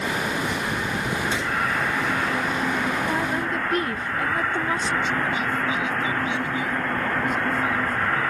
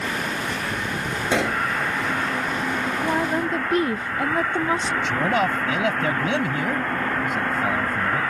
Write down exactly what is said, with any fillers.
Fly around the beef and let the muscle turn off. They left our Glenn here.